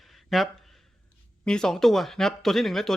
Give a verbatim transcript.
นะครับมีสองตัวนะครับตัวที่หนึ่งและตัว